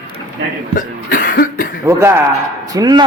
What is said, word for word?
ఒక చిన్న